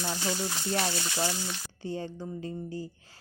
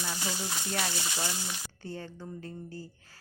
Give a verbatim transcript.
আর হলুদ দিয়ে আগে গরমের মধ্যে দিয়ে একদম ডিন্ডি